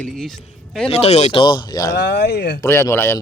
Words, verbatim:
Ayun, ito oh, yung ito. Yan. Ay. Pero yan, wala yan.